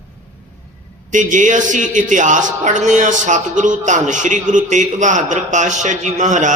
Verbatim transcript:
ਤੇ ਜੇ ਅਸੀਂ ਇਤਿਹਾਸ ਪੜ੍ਹਨੇ ਆ, ਸਤਿਗੁਰੂ ਧੰਨ ਸ਼੍ਰੀ ਗੁਰੂ ਤੇਗ ਬਹਾਦਰ ਪਾਤਸ਼ਾਹ ਜੀ ਮਹਾਰਾਜ